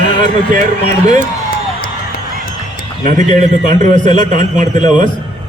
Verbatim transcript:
ಯಾರನ್ನು ಕೇರ್ ಮಾಡದೆ ನನಗೆ ಹೇಳಿದ್ದು ಕಾಂಟ್ರವರ್ಸಿ ಎಲ್ಲ ಕಾಂಟ್ ಮಾಡ್ತಿಲ್ಲ ಬಸ್